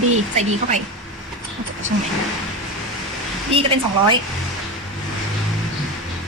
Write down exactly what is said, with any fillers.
ดีใส่ดีเข้าไปช่างไหนดีจะเป็นสองร้อย